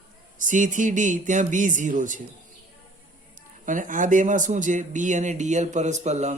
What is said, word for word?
C થી D ત્યાં બી zero છે અને આ બેમાં શું છે, બી અને ડીએલ પરસ્પર લંબ